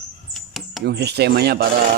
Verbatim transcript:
yung sistema niya para